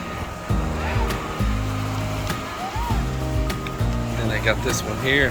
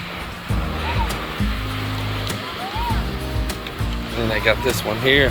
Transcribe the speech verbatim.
And I got this one here.